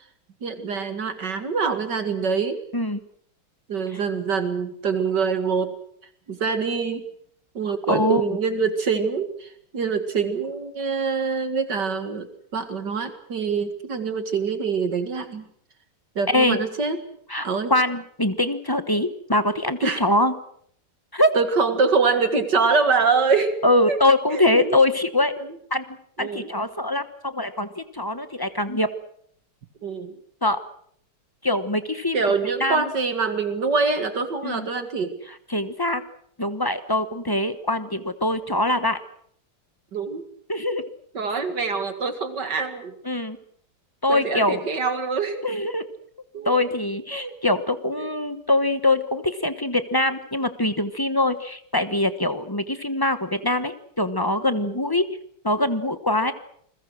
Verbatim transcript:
Hiện về nó ám vào cái gia đình đấy. Ừm. Rồi dần dần từng người một ra đi, xong rồi cuối cùng Ồ. nhân vật chính nhân vật chính, ơ, với cả vợ của nó ấy, thì cái thằng nhân vật chính ấy thì đánh lại, đợt nhưng mà Ê, nó chết. Ơi. khoan, bình tĩnh chờ tí, bà có thích ăn thịt chó không? Tôi không, tôi không ăn được thịt chó đâu bà ơi. Ừ, tôi cũng thế, tôi chịu ấy. Ăn ăn thịt Ừm. chó sợ lắm, xong rồi lại còn giết chó nữa thì lại càng nghiệp. Ừm. Sợ. Kiểu mấy cái phim Kiểu, ở Việt những Nam con gì mà mình nuôi ấy là tôi không bao giờ Ừm. tôi ăn thịt. Chính xác, đúng vậy, tôi cũng thế, quan điểm của tôi chó là bạn. Đúng. Chó với mèo là tôi không có ăn. Ừm. Tôi Tôi chỉ ăn thịt kiểu heo thôi. tôi thì, kiểu, tôi cũng tôi tôi cũng thích xem phim Việt Nam, nhưng mà tùy từng phim thôi. Tại vì là, kiểu, mấy cái phim ma của Việt Nam ấy, kiểu, nó gần gũi nó gần gũi quá ấy.